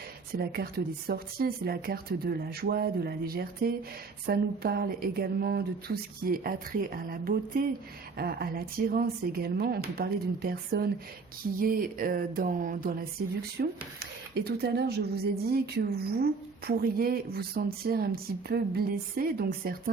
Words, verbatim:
C'est la carte des sorties, c'est la carte de la joie, de la légèreté. Ça nous parle également de tout ce qui est attrait à la beauté, à, à l'attirance également. On peut parler d'une personne qui est euh, dans, dans la séduction. Et tout à l'heure, je vous ai dit que vous pourriez vous sentir un petit peu blessé, donc certains